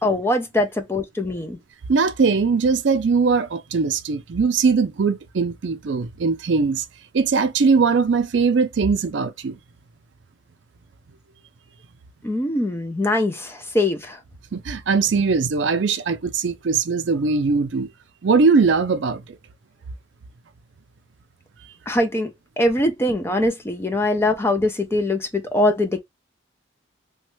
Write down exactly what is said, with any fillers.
Oh, what's that supposed to mean? Nothing, just that you are optimistic. You see the good in people, in things. It's actually one of my favorite things about you. Mmm, nice. Save. I'm serious though. I wish I could see Christmas the way you do. What do you love about it? I think everything, honestly. You know, I love how the city looks with all the